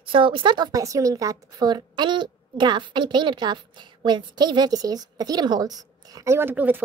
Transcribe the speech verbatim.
So we start off by assuming that for any graph, any planar graph with k vertices, the theorem holds, and we want to prove it for